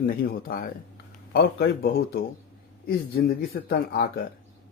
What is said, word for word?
नहीं होता है और कई बहु तो इस जिंदगी से तंग आकर